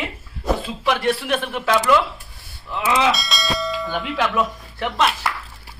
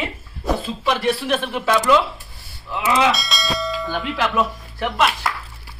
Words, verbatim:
Super చేస్తుంది అసలు Pablo, lovely Pablo, శభాష్.